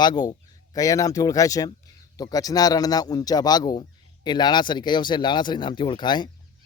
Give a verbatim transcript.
ભાગો કયા નામથી ઓળખાય છે? તો કચ્છના રણના ઊંચા ભાગો એ લાણાસરી કયો છે? લાણાસરી નામથી ઓળખાય